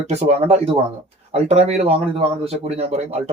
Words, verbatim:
വാങ്ങണ്ട, ഇത് വാങ്ങുക. അൾട്രാമെയിൽ വാങ്ങണം, ഇത് വാങ്ങുന്ന വെച്ചാൽ കൂടി ഞാൻ പറയും അൾട്രാ